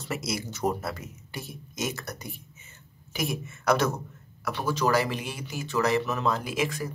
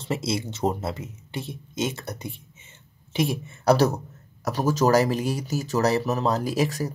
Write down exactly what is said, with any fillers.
उसमें एक जोड़ना भी, ठीक है, एक अधिक, ठीक है। अब देखो अपन को चौड़ाई मिल गई कितनी, चौड़ाई अपनों ने मान ली एक्स है,